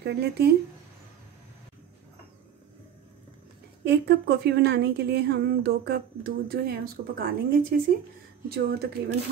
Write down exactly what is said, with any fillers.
कर लेते हैं। एक कप कॉफ़ी बनाने के लिए हम दो कप दूध जो है उसको पका लेंगे अच्छे से, जो तकरीबन